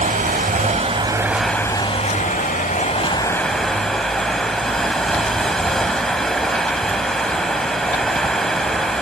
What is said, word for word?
(no speech)